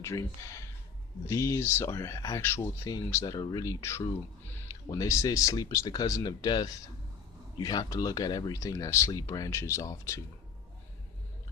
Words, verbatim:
dream. These are actual things that are really true. When they say sleep is the cousin of death, you have to look at everything that sleep branches off to.